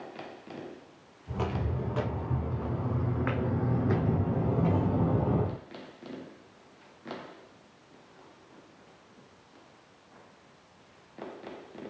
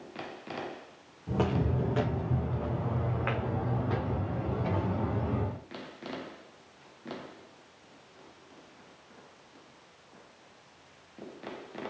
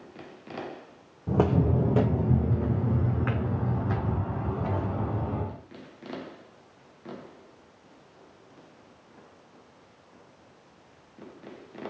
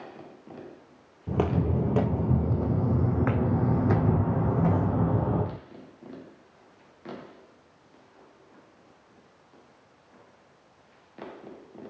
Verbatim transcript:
(no speech)